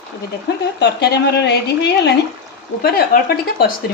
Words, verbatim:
ये देखो तरकारी आमर रेडी हो गलानी ऊपर अल्प टिके कस्तूरी